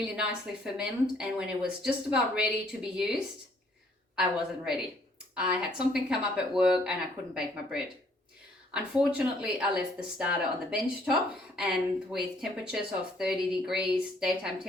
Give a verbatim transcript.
really nicely fermented, and when it was just about ready to be used, I wasn't ready. I had something come up at work and I couldn't bake my bread. Unfortunately, I left the starter on the bench top, and with temperatures of thirty degrees, daytime